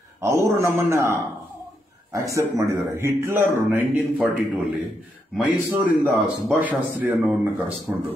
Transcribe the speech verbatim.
ಅವರು ನಮ್ಮನ್ನ ಆಕ್ಸೆಪ್ಟ್ ಮಾಡಿದ್ದಾರೆ. ಹಿಟ್ಲರ್ ನೈನ್ಟೀನ್ ಫಾರ್ಟಿ ಟೂ ಅಲ್ಲಿ ಮೈಸೂರಿಂದ ಸುಭಾಷ್ ಶಾಸ್ತ್ರಿ ಅನ್ನೋರನ್ನ ಕರೆಸ್ಕೊಂಡು